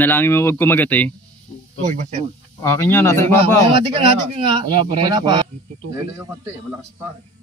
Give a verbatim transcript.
Nalangin mo wag kumagat eh. Uy, basit. Akin yan, nasa ibabaw. Hati ka nga, hati ka nga. Wala pa rin. Wala pa. Lelo yung kante, malakas pa.